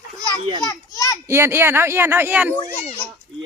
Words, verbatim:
เอียนเอียนเอาเอียนเอาเอียน